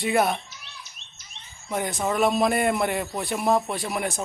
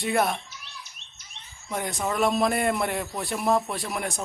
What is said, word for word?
మంచిగా మరి సౌడలమ్మనే మరి పోచమ్మ పోచమ్మనే